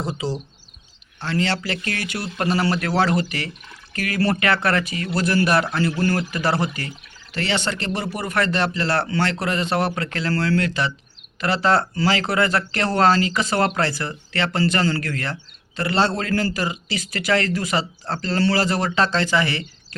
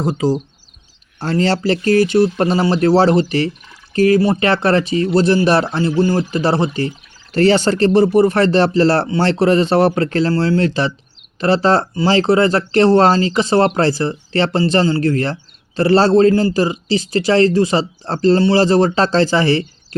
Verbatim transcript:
होतो आणि आपल्या केळीच्या उत्पादनामध्ये वाढ होते. केळी मोठ्या आकाराची, वजनदार आणि गुणवत्तेदार होते. तर यासारखे भरपूर फायदे आपल्याला मायक्रोरायझाचा वापर केल्यामुळे मिळतात. तर आता मायक्रोरायझा केव्हा आणि कसं वापरायचं ते आपण जाणून घेऊया. तर लागवडीनंतर तीस ते चाळीस दिवसात आपल्याला मुळाजवळ टाकायचं आहे